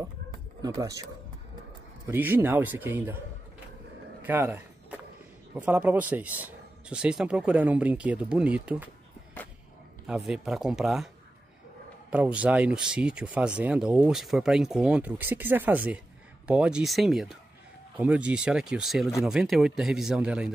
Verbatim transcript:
Não, plástico. Original isso aqui ainda. Cara, vou falar pra vocês. Se vocês estão procurando um brinquedo bonito a ver, pra comprar, pra usar aí no sítio, fazenda, ou se for pra encontro, o que você quiser fazer, pode ir sem medo. Como eu disse, olha aqui o selo de noventa e oito da revisão dela ainda.